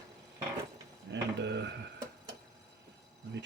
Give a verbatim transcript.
And uh, let me